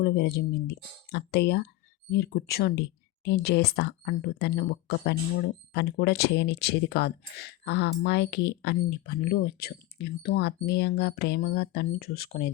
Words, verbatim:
విరజిమ్మింది. అత్తయ్య మీరు కూర్చోండి, నేను చేస్తా అంటూ తను ఒక్క పని పని కూడా చేయనిచ్చేది కాదు. ఆ అమ్మాయికి అన్ని పనులు వచ్చు. ఎంతో ఆత్మీయంగా ప్రేమగా తను చూసుకునేది.